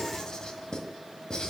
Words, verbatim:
(no speech)